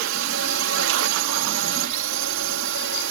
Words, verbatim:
(no speech)